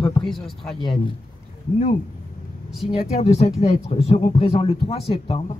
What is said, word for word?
entreprises australiennes. Nous, signataires de cette lettre, serons présents le trois septembre